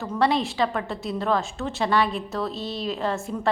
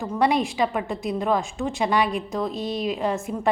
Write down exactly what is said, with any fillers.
ತುಂಬಾ ಇಷ್ಟಪಟ್ಟು ತಿಂದರು. ಅಷ್ಟು ಚೆನ್ನಾಗಿತ್ತು ಈ ಸಿಂಪಲ್